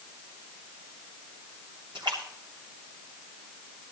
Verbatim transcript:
(no speech)